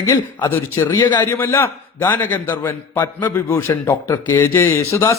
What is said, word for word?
എങ്കിൽ അതൊരു ചെറിയ കാര്യമല്ല. ഗാനഗന്ധർവൻ Padma Vibhushan doctor K J Yesudas